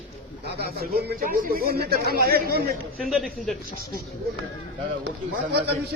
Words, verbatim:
दादा आता दोन मिनिटं बोलतो दोन मिनिटं थांबा एक दोन मिनिट सिंथेटिक सिंथेटिक महत्वाचा विषय